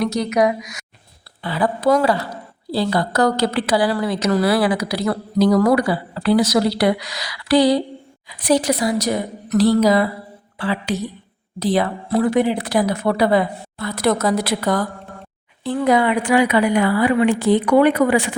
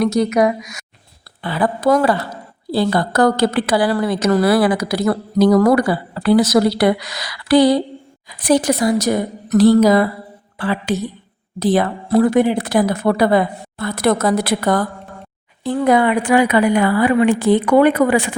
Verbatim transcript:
கேட்க, அடப்போங்கடா, எங்கள் அக்காவுக்கு எப்படி கல்யாணம் பண்ணி வைக்கணும்னு எனக்கு தெரியும், நீங்கள் மூடுங்க அப்படின்னு சொல்லிட்டு அப்படியே சீட்டில் சாஞ்சு நீங்கள் பாட்டி தியா மூணு பேரும் எடுத்துகிட்டு அந்த ஃபோட்டோவை பார்த்துட்டு உட்காந்துட்ருக்கா. இங்கே அடுத்த நாள் காலையில் ஆறு மணிக்கு கோழி கூவுற சத்தம்